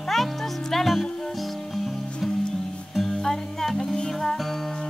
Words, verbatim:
daiktus belekokius, ar negatyvą.